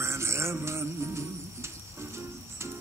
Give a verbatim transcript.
in heaven.